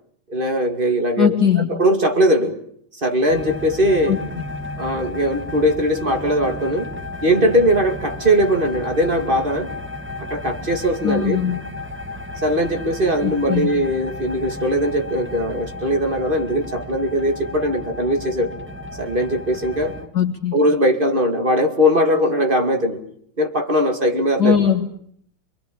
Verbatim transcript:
ఇలాగే ఇలాగే ఓకే. అప్పటి వరకు చెప్పలేదాడు. సర్లే అని చెప్పేసి ఓకే. ఆహ్, టూ డేస్, త్రీ డేస్ మాట్లాడలేదు వాడితోను. ఏంటంటే నేను అక్కడ కట్ చేయలేకపోయానండి. అదే నాకు బాధ. అక్కడ కట్ చేసేయాల్సిందండి. హ్మ్. సర్లే అని చెప్పేసి అది నువ్వు మళ్ళీ ఓకే. నీకు ఇష్టం లేదని చెప్పి ఇష్టం లేదన్నావు కదా! అందుకని చెప్పలేదు నీకు అది చెప్పాడండి ఇంకా కన్విన్స్ చేసాడు. సర్లే అని చెప్పేసి ఇంకా ఓకే. ఒకరోజు బయటికెళ్తున్నామండి. వాడేమో ఫోన్ మాట్లాడుకుంటున్నాడు ఇంకా ఆ అమ్మాయితోని. నేను పక్కన ఉన్నాను సైకిల్ మీద అట్లా హ్మ్.